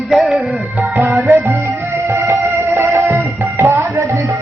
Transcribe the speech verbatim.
Bharathi Bharathi